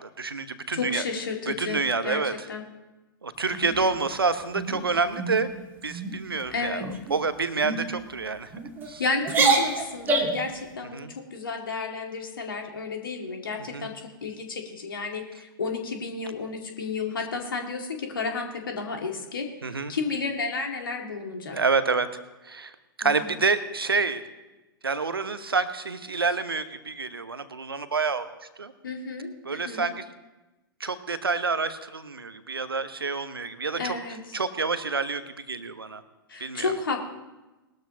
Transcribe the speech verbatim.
Düşününce bütün çok dünya, bütün dünyada gerçekten. Evet. O Türkiye'de olması aslında çok önemli de biz bilmiyoruz evet. yani. O bilmeyen de çoktur yani. Yani turizm açısından gerçekten bunu çok güzel değerlendirseler öyle değil mi? Gerçekten Hı. çok ilgi çekici. Yani on iki bin yıl, on üç bin yıl. Hatta sen diyorsun ki Karahantepe daha eski. Hı hı. Kim bilir neler neler bulunacak. Evet evet. Hani bir de şey yani oranın sanki şey hiç ilerlemiyor gibi geliyor bana. Bulunanı bayağı olmuştu. Hı hı. Böyle hı hı. sanki çok detaylı araştırılmıyor gibi ya da şey olmuyor gibi ya da çok evet. çok yavaş ilerliyor gibi geliyor bana. Bilmiyorum. Çok haklı.